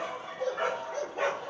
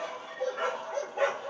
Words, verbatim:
(no speech)